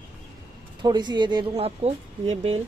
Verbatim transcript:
थोड़ी सी ये दे दूँ आपको, ये बेल।